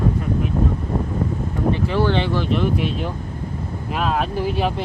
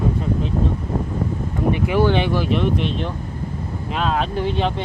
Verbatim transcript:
તમને કેવું લાગ્યું જરૂર કહેજો ને આ આજનો વિડીયો આપણે